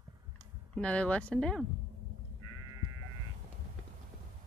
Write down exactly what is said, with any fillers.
Another lesson down.